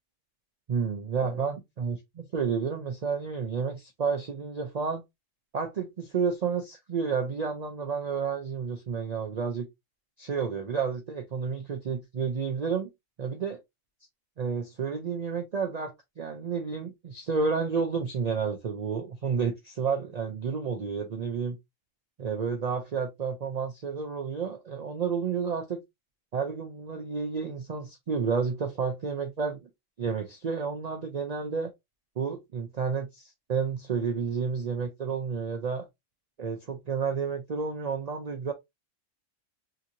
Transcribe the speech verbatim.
Hımm. Ya, ben, hani, şunu söyleyebilirim, mesela, ne bileyim, yemek sipariş edince falan artık bir süre sonra sıkılıyor ya. Bir yandan da ben öğrenciyim biliyorsun Bengi abla. Birazcık şey oluyor, birazcık da ekonomiyi kötü etkiliyor diyebilirim. Ya, bir de, eee, söylediğim yemekler de artık, yani, ne bileyim, işte, öğrenci olduğum için genelde tabii bu bunun da etkisi var. Yani, dürüm oluyor ya da ne bileyim, eee, böyle daha fiyat performans şeyler oluyor. Eee, onlar olunca da artık her gün bunları yiye yiye insan sıkıyor. Birazcık da farklı yemekler yemek istiyor. E, onlar da genelde bu internetten söyleyebileceğimiz yemekler olmuyor ya da, eee, çok genel yemekler olmuyor. Ondan dolayı biraz